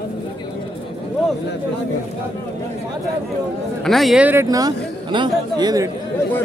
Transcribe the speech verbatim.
అన్నా ఏది రేట్నా అన్నా ఏది రేట్